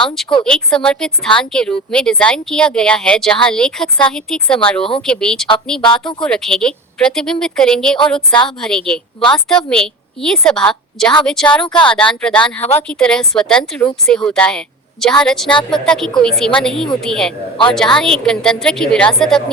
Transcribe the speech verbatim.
Lounge को एक समर्पित स्थान के रूप में डिजाइन किया गया है, जहां लेखक साहित्यिक समारोहों के बीच अपनी बातों को रखेंगे, प्रतिबिंबित करेंगे और उत्साह भरेंगे। वास्तव में ये सभा, जहां विचारों का आदान प्रदान हवा की तरह स्वतंत्र रूप से होता है, जहां रचनात्मकता की कोई सीमा नहीं होती है और जहां एक गणतंत्र की विरासत अपनी